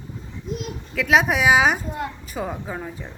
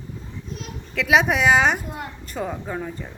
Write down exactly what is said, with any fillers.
કેટલા થયા? છ ગણો. ચલો.